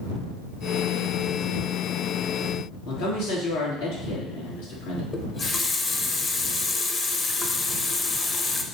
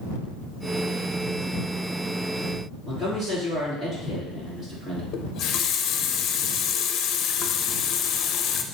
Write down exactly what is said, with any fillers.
Montgomery says you are an educated man, Mister Prentice.